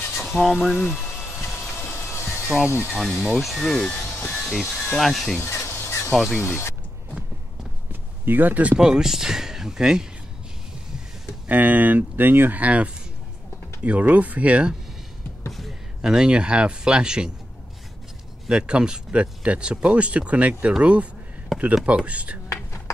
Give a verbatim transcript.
common problem on most roofs is flashing causing leak. You got this post, okay, and then you have your roof here, and then you have flashing that comes that that's supposed to connect the roof to the post.